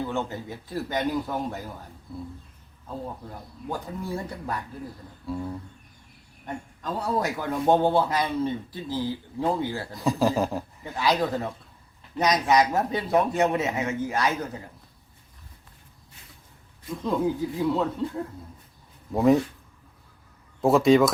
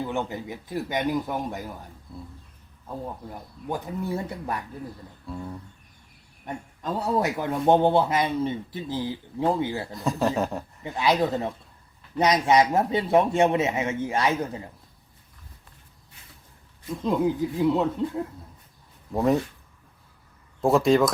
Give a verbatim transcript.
เราแปดสิบเอ็ดซื้อแปดหนึ่งสองใบก่อนเอาออกแล้วบ่ทันมีเงินจักบาทอยู่นี่กันเอาเอาไว้ก่อนบ่บ่บ่ให้นี่ที่นี่โยมอีกแล้วสนุกจักอายตัวสนุกงานสากมาเพิ่นสองเที่ยวบ่ได้ให้ก็ยีอายตัวสนุกบ่มีจิตมีมนต์บ่มีปกติบ่